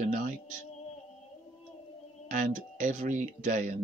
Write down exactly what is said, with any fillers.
tonight and every day and